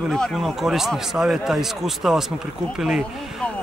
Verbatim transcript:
Puno korisnih savjeta i iskustava smo prikupili